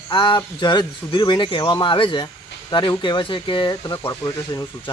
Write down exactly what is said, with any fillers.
આ જ્યારે સુધીરભાઈને કહેવામાં આવે છે ત્યારે એવું કહેવાય છે કે તમે કોર્પોરેટર છો એનું સૂચન